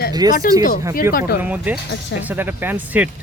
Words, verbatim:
cotton তো pure কটনের মধ্যে এর সাথে একটা প্যান্ট সেট